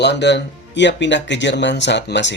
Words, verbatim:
London, ia pindah ke Jerman saat masih